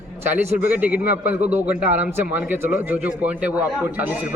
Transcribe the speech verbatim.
चालीस रुपए के टिकट में अपन को दो घंटा आराम से मान के चलो, जो जो पॉइंट है वो आपको चालीस रुपए